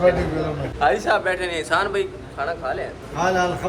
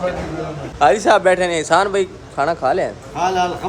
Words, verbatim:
भाई साहब बैठे हैं। एहसान भाई खाना खा ले? हाल हाल